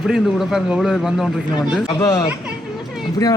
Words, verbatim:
இப்படி இந்த கூட பாருங்க எவ்வளோ பேர் வந்தோன்றிருக்கீங்க வந்து அப்போ இப்படியா